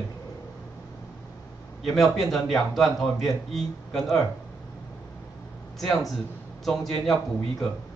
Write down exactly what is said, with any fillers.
有没有变成两段投影片一跟二？这样子中间要补一个